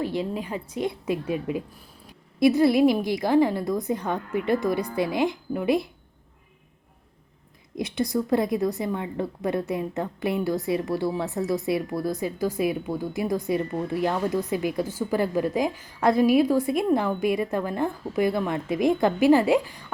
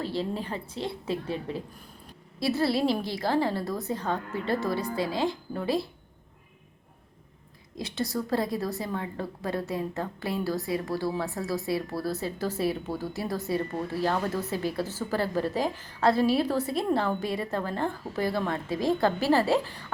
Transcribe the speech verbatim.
ಎಣ್ಣೆ ಹಚ್ಚಿ ತೆಗೆದಿಡ್ಬಿಡಿ. ಇದರಲ್ಲಿ ನಿಮಗೀಗ ನಾನು ದೋಸೆ ಹಾಕಿಬಿಟ್ಟು ತೋರಿಸ್ತೇನೆ ನೋಡಿ ಎಷ್ಟು ಸೂಪರಾಗಿ ದೋಸೆ ಮಾಡೋಕ್ಕೆ ಬರುತ್ತೆ ಅಂತ. ಪ್ಲೇನ್ ದೋಸೆ ಇರ್ಬೋದು, ಮಸಾಲೆ ದೋಸೆ ಇರ್ಬೋದು, ಸೆಟ್ ದೋಸೆ ಇರ್ಬೋದು, ಉದ್ದಿನ ದೋಸೆ ಇರ್ಬೋದು, ಯಾವ ದೋಸೆ ಬೇಕಾದರೂ ಸೂಪರಾಗಿ ಬರುತ್ತೆ. ಆದರೆ ನೀರು ದೋಸೆಗೆ ನಾವು ಬೇರೆ ತವನ ಉಪಯೋಗ ಮಾಡ್ತೀವಿ, ಕಬ್ಬಿನದೇ.